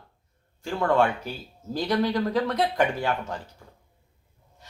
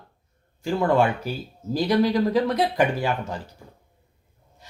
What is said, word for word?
திருமண வாழ்க்கை மிக மிக மிக மிக கடுமையாக பாதிக்கப்படும்.